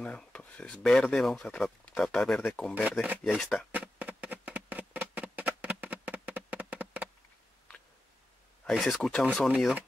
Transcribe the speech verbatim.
Entonces verde, vamos a tra tratar verde con verde, y ahí está. Ahí se escucha un sonido